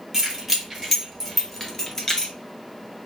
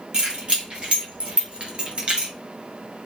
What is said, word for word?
(no speech)